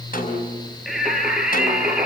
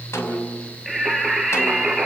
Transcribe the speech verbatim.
(no speech)